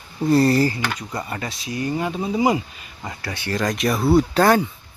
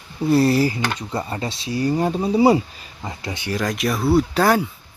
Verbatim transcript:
Wih, ini juga ada singa teman-teman. Ada si raja hutan.